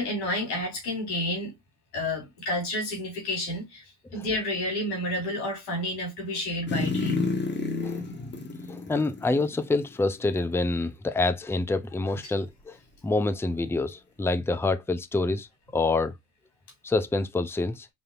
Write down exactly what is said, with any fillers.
Annoying ads can gain uh, cultural signification if they are really memorable or funny enough to be shared widely. And I also felt frustrated when the ads interrupt emotional moments in videos, like the heartfelt stories or suspenseful scenes.